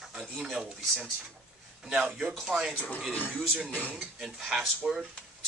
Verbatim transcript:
an email will be sent to you. Now, your clients will get a username and password